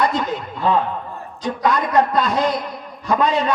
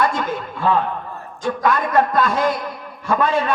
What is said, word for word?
आज में हाँ जो कार्य करता है हमारे